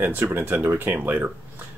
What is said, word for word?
and Super Nintendo, it came later.